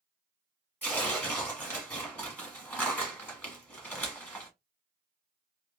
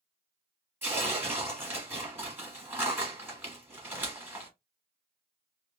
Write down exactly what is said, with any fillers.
(no speech)